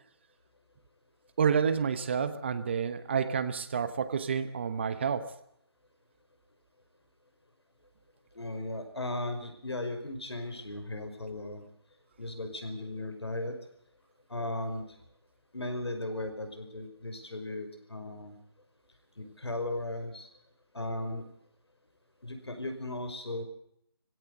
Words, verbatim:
organize myself, and then I can start focusing on my health. Oh yeah, uh, yeah, you can change your health a lot just by changing your diet and mainly the way that you di- distribute um, your calories. Um, you can you can also